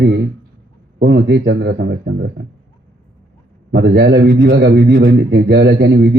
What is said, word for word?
कोण होते? चंद्रसेन चंद्रसेन. मग ज्यावेळेला विधी बघा विधी ज्यावेळेला त्यांनी विधी